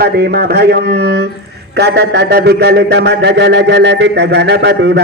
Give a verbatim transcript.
భయం కట తట వికలిత మద జల జలదిత గణపతి